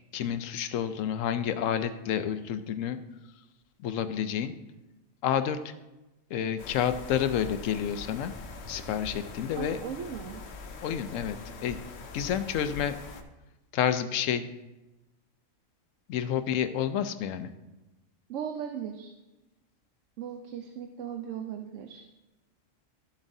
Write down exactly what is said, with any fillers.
kimin suçlu olduğunu, hangi aletle öldürdüğünü bulabileceğin A dört e, kağıtları böyle geliyor sana sipariş ettiğinde ve Oyun mu? oyun, evet. E, gizem çözme tarzı bir şey bir hobi olmaz mı yani? Bu olabilir. Bu kesinlikle hobi olabilir.